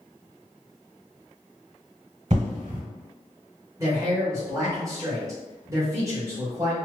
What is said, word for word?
Their hair was black and straight. Their features were quite